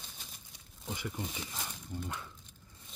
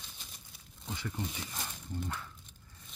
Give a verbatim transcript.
o se continua. Ma